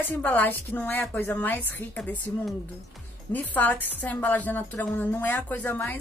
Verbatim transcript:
Essa embalagem que não é a coisa mais rica desse mundo. Me fala que essa embalagem da Natura Una não é a coisa mais